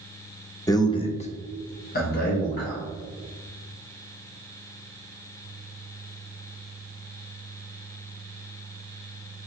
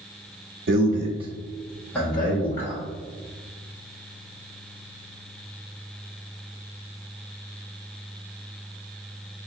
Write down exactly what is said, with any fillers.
Build it, and they will come.